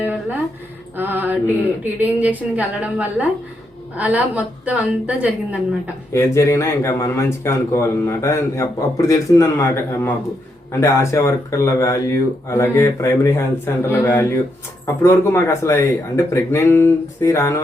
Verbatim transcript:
వల్ల TD injection కి వెళ్ళడం వల్ల అలా మొత్తం అంతా జరిగిందనమాట. ఏది జరిగినా ఇంకా మన మంచిగా అనుకోవాలన్నమాట. అప్పుడు తెలిసిందన్నమాట మాకు, అంటే ఆశా వర్కర్ల వాల్యూ, అలాగే ప్రైమరీ హెల్త్ సెంటర్ల వాల్యూ. అప్పటి వరకు మాకు అసలు అంటే ప్రెగ్నెన్సీ రాను